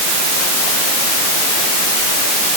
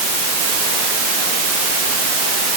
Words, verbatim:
(no speech)